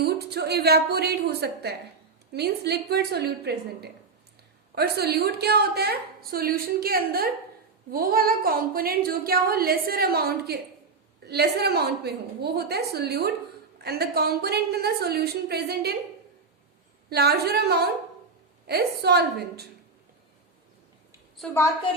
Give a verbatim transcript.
जो इवेपोरेट हो सकता है, मीन्स लिक्विड सोल्यूट प्रेजेंट है। और सोल्यूट क्या होता है, सोल्यूशन के अंदर वो वाला कंपोनेंट जो क्या हो, लेसर अमाउंट के लेसर अमाउंट में हो, वो होता है solute. And the component in the solution present in larger amount is solvent. सो बात कर